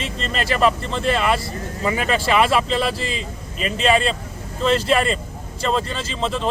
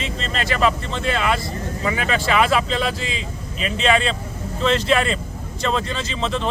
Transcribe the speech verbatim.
पीक विम्याच्या बाबतीमध्ये आज म्हणण्यापेक्षा आज आपल्याला G N D R F किंवा एस डी आर एफच्या वतीनं जी मदत